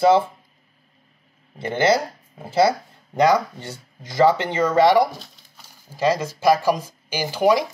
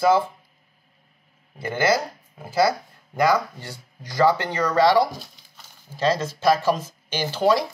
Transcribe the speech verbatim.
So, get it in, okay? Now, you just drop in your rattle, okay? This pack comes in twenty.